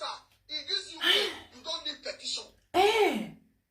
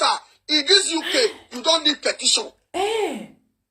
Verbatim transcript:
after. In this U K, you don't need petition. Eh.